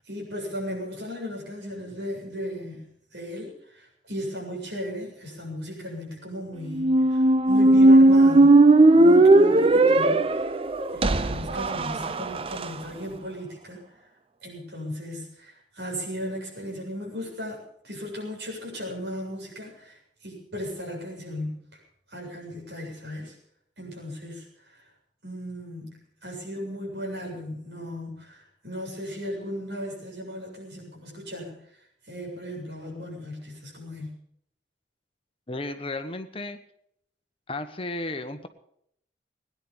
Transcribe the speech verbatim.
Y pues también me gustan algunas canciones de, de, de él. Y está muy chévere, está musicalmente como muy, muy bien armado. Muy bien política. Entonces ha sido una experiencia. A mí me gusta, disfruto mucho escuchar nueva música y prestar atención a los detalles, ¿sabes? Entonces mmm, ha sido un muy buen álbum. No, no sé si alguna vez te ha llamado la atención como escuchar, eh, por ejemplo, a Bad Bunny, artistas como él. Eh, realmente hace un